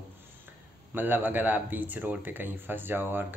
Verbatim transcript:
मतलब अगर आप बीच रोड पे कहीं फंस जाओ और